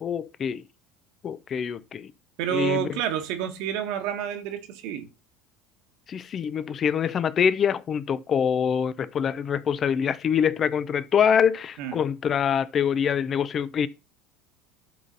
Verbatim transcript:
Ok, ok, ok. Eh, Pero me- claro, se considera una rama del derecho civil. sí, sí, me pusieron esa materia junto con respo- responsabilidad civil extracontractual, Mm. contra teoría del negocio, eh,